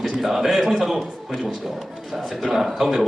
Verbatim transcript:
됐습니다. 네, 손인사도 보내주고 계시죠. 자, 셋들 하나 가운데로.